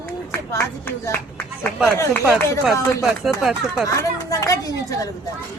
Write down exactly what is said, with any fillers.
Positive గా super super super super super super ఆనందంగా జీవించగలుగుతారు.